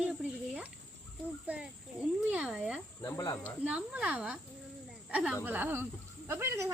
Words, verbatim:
எப்படி இருக்குயா? உண்மையாவாயா? நம்பலாமா? நம்பலாமா? நம்பலாம். எப்படி இருக்கு?